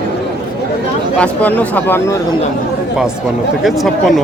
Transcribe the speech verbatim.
পাঁচপান্ন ছাপান্ন এরকম দাম। পাঁচপান্ন থেকে ছাপ্পান্ন